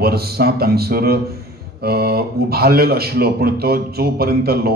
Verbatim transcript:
वर्सां हांगसर उबारलेलो आशिल्लो, पूण तो जो पर्यंत